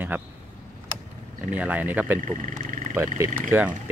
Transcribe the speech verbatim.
นะครับไม่มีอะไรอันนี้ก็เป็นปุ่มเปิดปิดเครื่อง